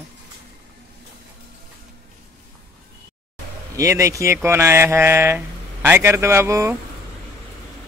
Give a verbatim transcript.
ये देखिए कौन आया है, हाय कर दो बाबू।